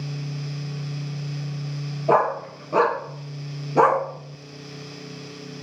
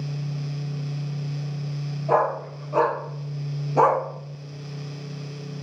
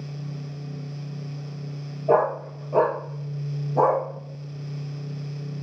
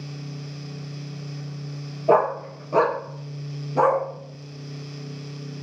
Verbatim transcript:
(no speech)